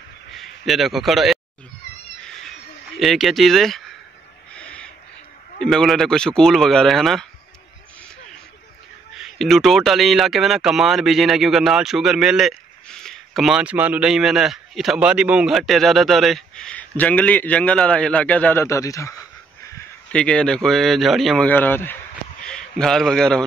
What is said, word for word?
ये देखो खड़ो, ये क्या चीज़ है? मेरे को लगता है कोई स्कूल वगैरह है ना। इंदू टोटल इलाके में ना कमान भी जीना, क्योंकि नाल शुगर मिल कमान शमान उड़ही में ना इतना आबादी बहुत घट है, ज़्यादातर जंगली जंगल वाला इलाका ज़्यादातर ही था। ठीक है, ये देखो ये झाड़ियाँ वगैरह घर वगैरह।